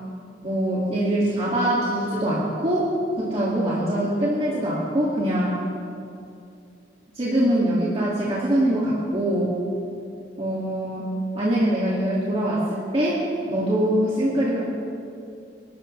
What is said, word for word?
뭐 얘를 잡아두지도 않고 그렇다고 완전 끝내지도 않고 그냥 지금은 여기까지가 최선인 것 같고 어 만약에 내가 여행을 돌아왔을 때 너도 싱글일